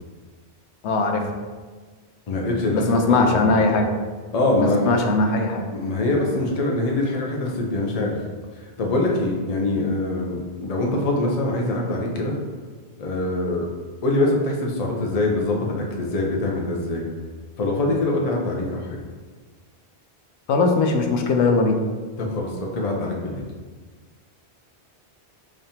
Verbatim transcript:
اه عارفها. ما لقيتش بس ما اسمعش الاسم. عنها اي حاجه. اه ما ما اسمعش عنها اي حاجه. ما هي بس المشكله ان هي دي الحاجه الوحيده اللي حسيت بيها، مش عارف. طب بقول لك ايه يعني، آه لو انت فاضي مثلا عايز اعدي عليك كده، آه قول لي مثلا بتحسب السعرات ازاي، بتظبط الاكل ازاي، بتعمل ده ازاي. فلو فاضي كده قول لي عدى عليك او حاجه. خلاص ماشي، مش مشكله، يلا بينا. طب خلاص لو كده عدى عليك بالليل.